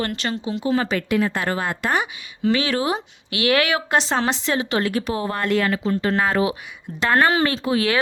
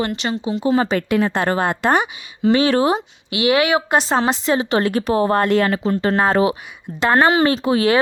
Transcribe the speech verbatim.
కొంచెం కుంకుమ పెట్టిన తర్వాత మీరు ఏ యొక్క సమస్యలు తొలగిపోవాలి అనుకుంటున్నారో, ధనం మీకు ఏ